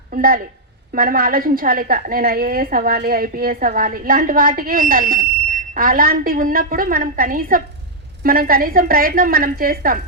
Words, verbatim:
ఉండాలి. మనం ఆలోచించాలి, నేను ఐఏఎస్ అవ్వాలి, ఐపీఎస్ అవ్వాలి, ఇలాంటి వాటికే ఉండాలి మనం. అలాంటివి ఉన్నప్పుడు మనం కనీసం మనం కనీసం ప్రయత్నం మనం చేస్తాం.